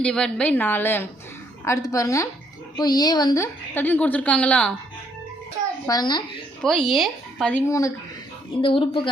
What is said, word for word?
Divide by நாலு. அடுத்து பாருங்கள், இப்போ ஏ வந்து தேர்ட்டின் கொடுத்துருக்காங்களா பாருங்கள். இப்போது ஏ பதிமூணு இந்த உறுப்புக்கு